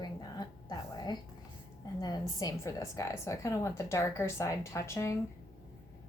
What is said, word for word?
doing that that way. And then same for this guy. So I kind of want the darker side touching